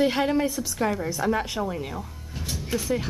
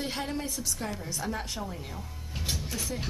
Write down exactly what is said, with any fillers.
Say hi to my subscribers. I'm not showing you. Just say hi.